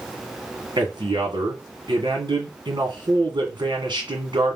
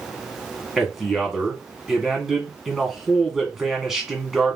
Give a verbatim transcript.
At the other, it ended in a hole that vanished in darkness.